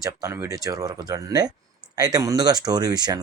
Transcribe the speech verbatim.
చెప్తాను, వీడియో చివరి వరకు చూడండి. అయితే ముందుగా స్టోరీ విషయానికి